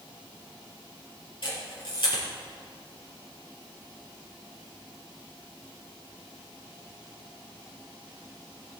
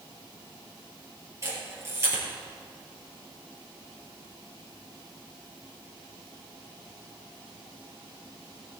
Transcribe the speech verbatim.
(no speech)